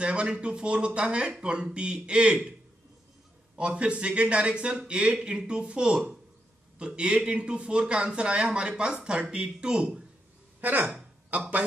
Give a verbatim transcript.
Seven into four होता है twenty eight, और फिर second direction at into four, तो एट इंटू फोर का आंसर आया हमारे पास थर्टी टू, है ना। अब